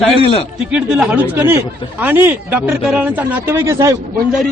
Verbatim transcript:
ticket दिलं ticket दिलं हळूच कधी आणि डॉक्टर कराडांचा नातेवाईक साहेब वंजारी